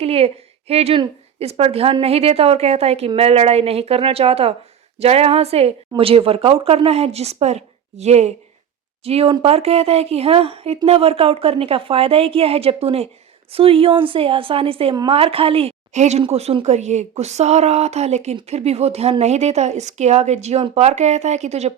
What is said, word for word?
इसके लिए हेजुन इस पर ध्यान नहीं देता और कहता है कि मैं लड़ाई नहीं करना चाहता, जा यहाँ से, मुझे वर्कआउट करना है। जिस पर ये जियोन पर कहता है कि हाँ, इतना वर्कआउट करने का फायदा ही क्या है जब तूने सुयोन से आसानी से मार खा ली। हेजुन को सुनकर ये गुस्सा आ रहा था, लेकिन फिर भी वो ध्यान नहीं देता। इसके आगे जियोन पर कहता है कि तुझे